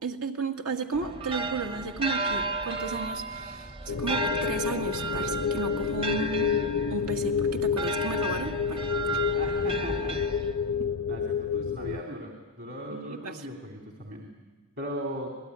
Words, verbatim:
Es, es bonito, hace como, te lo juro, hace como que, ¿cuántos años? Hace como tres años, parece, que no cojo un, un P C, porque te acuerdas que me robaron. Bueno. Gracias, pues una vida dura, dura, dura los videojueguitos también. Pero